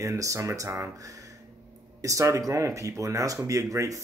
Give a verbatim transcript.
in the summertime, it started growing people, and now it's going to be a great